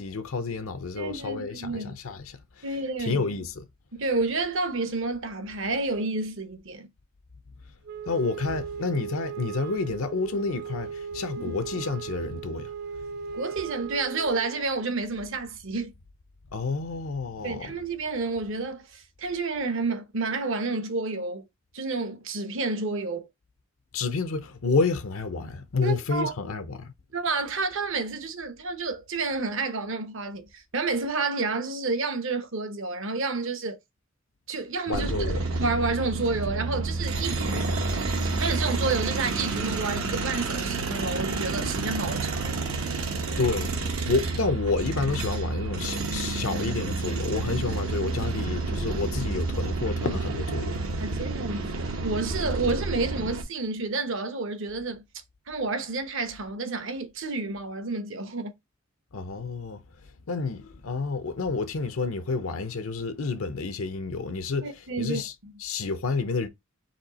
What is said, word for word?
你就靠自己的脑子就稍微想一想下一下，对对对，挺有意思。对，我觉得倒比什么打牌有意思一点。那我看，那你在你在瑞典，在欧洲那一块下国际象棋的人多呀？国际象对啊，所以我来这边我就没怎么下棋。对，他哦，们这边人，我觉得他们这边人还蛮蛮爱玩那种桌游，就是那种纸片桌游。纸片桌游我也很爱玩，我非常爱玩。对吧？他他们每次就是他们就这边人很爱搞那种 party，然后每次 party，然后就是要么就是喝酒，然后要么就是就要么就是玩桌游。玩玩这种桌游，然后就是一局，而且这种桌游就是他一局能玩一个半小时那种，我就觉得时间好长。对，我，但我一般都喜欢玩那种小小一点的桌游，我很喜欢玩桌游，我家里就是我自己有囤货，囤了很多桌游。啊，这样子，我是我是没什么兴趣，但主要是我是觉得是他们玩时间太长，我在想，哎，至于吗？玩这么久？哦，那你啊，我那我听你说你会玩一些就是日本的一些音游，你是对对对。你是喜喜欢里面的